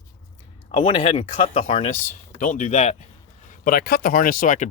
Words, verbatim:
I went ahead and cut the harness. Don't do that. But I cut the harness so I could